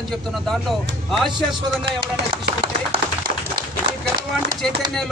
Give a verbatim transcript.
చెప్తున్న దాంట్లో హాస్యాస్పదంగా ఎవరైనా తీసుకుంటే ఈ పిల్లవాడి చైతన్యంలో